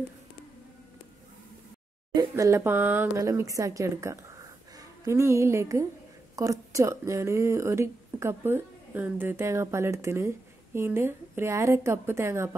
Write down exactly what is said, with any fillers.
നല്ല പാങ്ങനെ മിക്സ് ആക്കി എടുക്കുക. ഇനി ഇതിലേക്ക് കുറച്ചോ ഞാൻ ഒരു കപ്പ് എന്ത് തേങ്ങാപ്പാലെടുത്തിന് ഇതിൻ്റെ ഒരു അര കപ്പ് തേങ്ങാപ്പാൽ